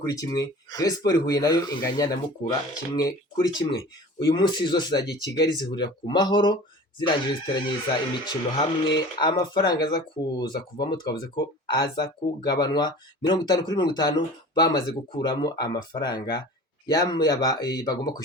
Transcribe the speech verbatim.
kuri kimwe. Rayon Sports ihuye nayo inganya na Mukura kimwe kuri kimwe. Uyu munsi zose zagiye Kigali zihurira ku Mahoro zirangije ziteranyiriza imikino hamwe. Amafaranga aza kuza kuvamo twavuze ko aza kugabanwa mirongo itanu kuri mirongo itanu, bamaze gukuramo amafaranga bagomba